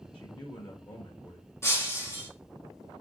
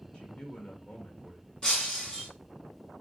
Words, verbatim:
What you do in that moment, what